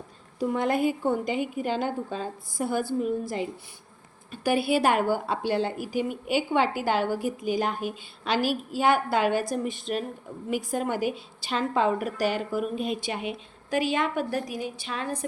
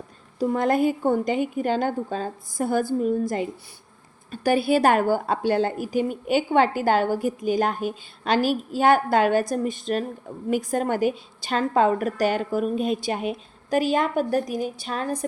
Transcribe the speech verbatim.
तुम्हाला हे कोणत्याही किराणा दुकानात सहज मिळून जाईल। तर हे डाळवं आपल्याला इथे मी एक वाटी डाळवं घेतलेलं आहे आणि या डाळव्याचं मिश्रण मिक्सरमध्ये छान पावडर तयार करून घ्यायचे आहे। तर या पद्धतीने छान असं